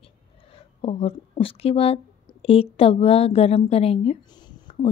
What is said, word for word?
और उसके बाद एक तवा गरम करेंगे।